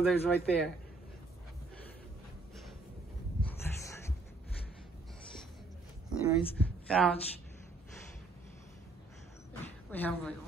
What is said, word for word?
There's right there. Anyways, couch. We have like